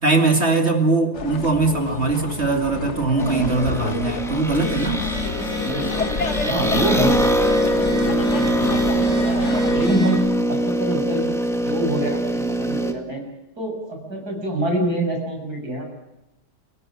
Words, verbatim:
Time ऐसा है जब वो उनको हमें सम, हमारी सबसे ज्यादा जरूरत है, तो हम कहीं इधर उधर भाग जाए तो वो गलत है ना। हाँ वो गलत है। अगर मैं तुम्हारी बात करूँ, अगर मैं एक नोट पत्थर पर रखकर वो वगैरह करने लग जाते हैं, तो पत्थर पर जो हमारी मेन रेस्पॉन्सिबिलिटी है ना,